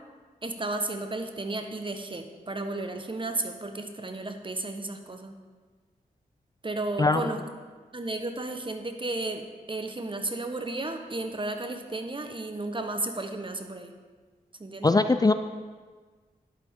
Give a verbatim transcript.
estaba haciendo calistenia y dejé para volver al gimnasio porque extraño las pesas y esas cosas. Pero Claro. conozco anécdotas de gente que el gimnasio le aburría y entró a la calistenia y nunca más se fue al gimnasio por ahí. ¿Se O entiende? sea que tengo